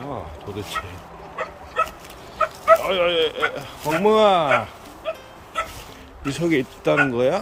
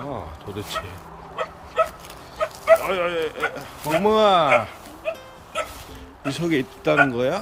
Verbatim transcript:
아 도대체 아야야야 엉멍아 이 속에 있다는 거야?